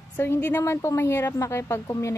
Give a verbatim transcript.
So, hindi naman po mahirap makipag-communicate